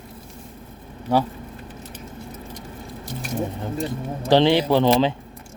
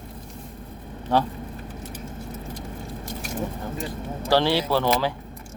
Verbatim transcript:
เนาะตอนนี้ปวดหัวไหม